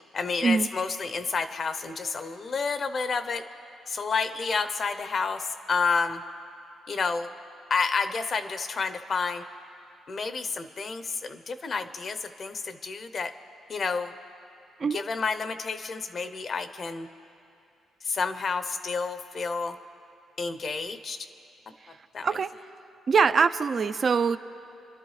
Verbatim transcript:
I mean, and it's Mhm. mostly inside the house and just a little bit of it slightly outside the house. Um, you know, I, I guess I'm just trying to find maybe some things, some different ideas of things to do that, you know, Mhm. given my limitations, maybe I can somehow still feel engaged. I don't know if that Okay. makes sense. Yeah, absolutely. So